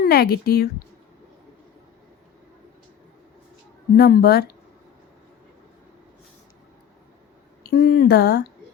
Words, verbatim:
negative number in the